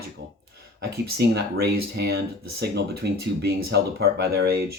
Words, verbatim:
magical. I keep seeing that raised hand, the signal between two beings held apart by their age.